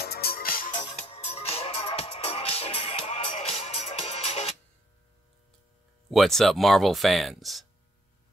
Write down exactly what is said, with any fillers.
What's up, Marvel fans?